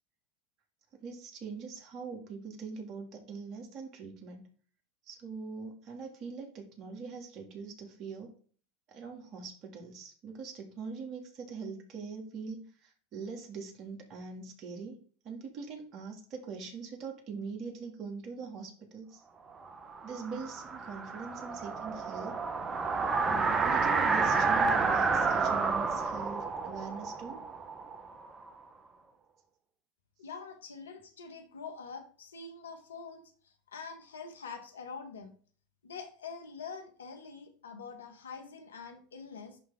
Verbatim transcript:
This changes how people think about the illness and treatment. So, and I feel like technology has reduced the fear around hospitals because technology makes that healthcare feel less distant and scary, and people can ask the questions without immediately going to the hospitals. This builds some confidence in seeking help, and I think this change reflects children's health awareness too. Yeah, children today grow up seeing our phones and health apps around them. They uh, learn early about uh, hygiene and illness,